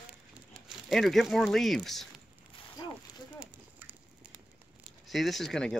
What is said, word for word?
Andrew, get more leaves. No, we're good. See, this is going to get